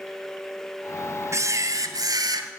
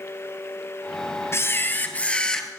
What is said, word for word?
(no speech)